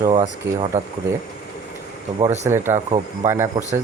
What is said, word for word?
তো আজকে হঠাৎ করে তো বড় ছেলেটা খুব বায়না করছে